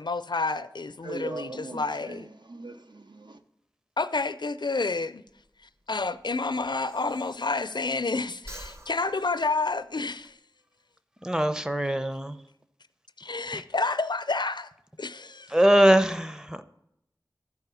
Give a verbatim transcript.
Most High is Oh yeah, literally I'm just on the same. like, I'm listening, bro. okay, good, good. Um, in my mind, all the Most High is saying is, can I do my job? No, for real. Can I do my job? Uh,